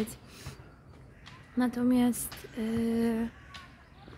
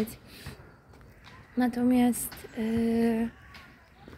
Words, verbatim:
Natomiast yy,